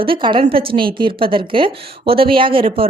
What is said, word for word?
கடன் பிரச்சனையை தீர்ப்பதற்கு உதவியாக இருப்பவர்